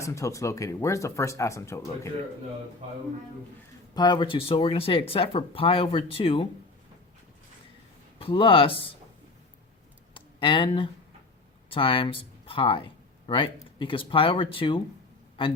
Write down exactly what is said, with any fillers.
asymptotes located? Where's the first asymptote located? Right there, uh, pi over two. Pi over two. So we're going to say except for pi over two plus n times pi, right? Because pi over two